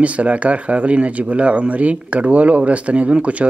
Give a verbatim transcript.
سلاکار ښاغلي نجیب الله عمري کډوالو او راستنیدونکو